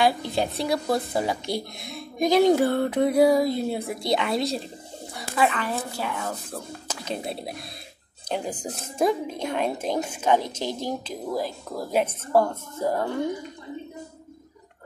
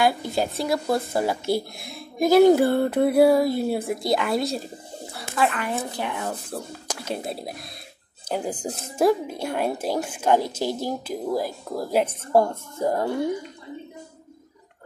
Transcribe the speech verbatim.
is at Singapore, so lucky. You can go to the university. I wish I could, but I am K L, so I can go anywhere. And this is the behind things. Scarlet changing too. Like, that's awesome.